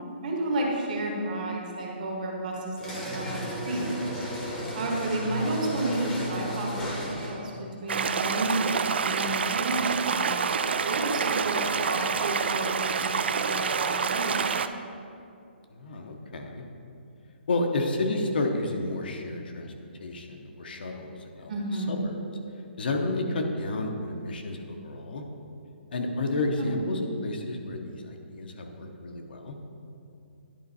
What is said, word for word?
I do like shared rides that go where buses don't always reach. However, they might also need to try public transit between homes and communities. They also could try safer ways to interact with others. Oh, okay. Well, if cities start using more shared transportation or shuttles out in the Mhm. suburbs, does that really cut down on emissions overall? And are there examples of places where these ideas have worked really well?